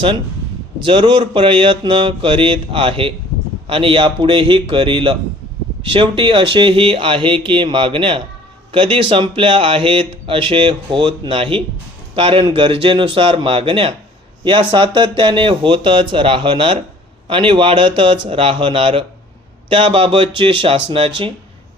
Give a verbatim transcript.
जरूर प्रयत्न करीत आहे आणि यापुढेही करील. शेवटी असेही आहे की मागण्या कधी संपल्या आहेत असे होत नाही, कारण गरजेनुसार मागण्या या सातत्याने होतच राहणार आणि वाढतच राहणार. त्याबाबतची शासनाची